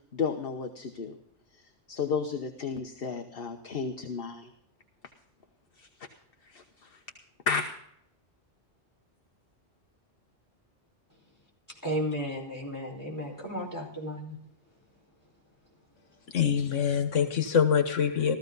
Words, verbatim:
don't know what to do. So those are the things that uh, came to mind. Amen, amen, amen. Come on, Doctor Lina. Amen. Thank you so much, Rebia.